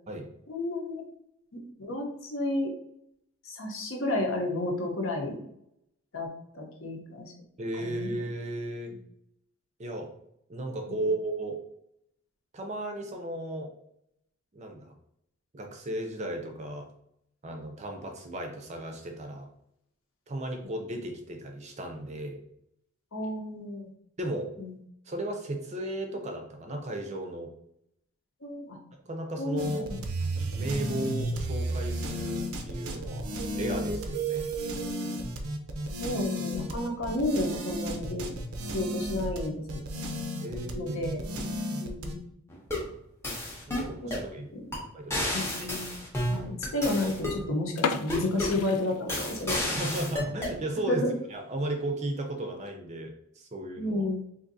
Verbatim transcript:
そんなに、分厚い冊子ぐらいあるノートぐらいだった気がし、かな。へえ。いや、なんかこう、たまにその、なんだ、学生時代とか、あの、単発バイト探してたら、たまにこう出てきてたりしたんで、ああ、でも、うん。それは設営とかだったかな、会場の。あ、なかなかその、そう。名簿を紹介するっていうのはレアですよね。そうなんですよ。なかなか人数もそんなに記憶しないんですえので、ー、すごい面白いバイトですね。つてがないとちょっともしかしたら難しいバイトだったのかもしれないですね。いや、そうですよね。あまりこう聞いたことがないんで、そういうのは。うん。